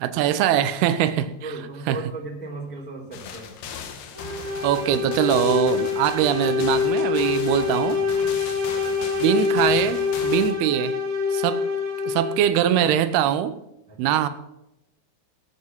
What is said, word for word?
अच्छा ऐसा है। बोल तुम सोच लो कितनी मुश्किल सोच सकते हो। ओके तो चलो, आ गया मेरे दिमाग में, अभी बोलता हूँ। बिन खाए बिन पिए सब सबके घर में रहता हूँ, ना अच्छा।